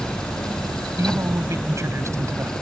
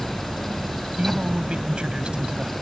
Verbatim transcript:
People will be introduced into the